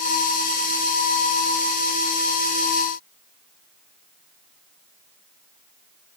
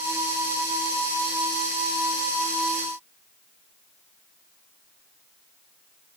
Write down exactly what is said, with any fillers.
(no speech)